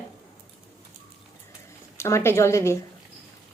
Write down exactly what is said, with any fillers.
আমারটা জল দিয়ে দিয়ে